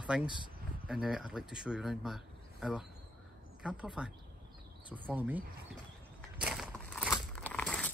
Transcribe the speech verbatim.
things, and uh, I'd like to show you around my our camper van. So follow me.